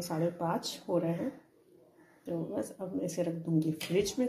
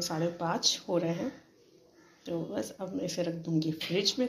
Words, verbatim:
साढ़े पाँच हो रहे हैं, तो बस अब मैं इसे रख दूँगी फ्रिज में